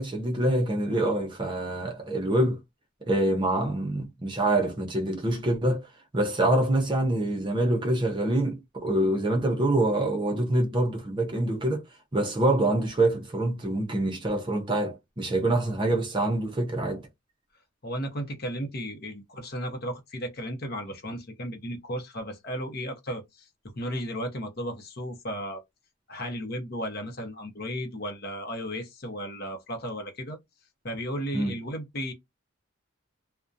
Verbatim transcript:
شديت لها كان الاي اي فالويب. آه، مع مش عارف ما تشدتلوش كده. بس اعرف ناس يعني زمايله كده شغالين، وزي ما انت بتقول هو هو دوت نت برضه في الباك اند وكده. بس برضه عنده شويه في الفرونت، ممكن يشتغل فرونت عادي، مش هيكون احسن حاجه بس عنده فكره عادي. هو انا كنت كلمت الكورس اللي انا كنت باخد فيه ده، كلمت مع الباشمهندس اللي كان بيديني الكورس، فبساله ايه اكتر تكنولوجي دلوقتي مطلوبه في السوق. فهل الويب ولا مثلا اندرويد ولا اي او اس ولا فلاتر ولا كده؟ فبيقول لي امم. الويب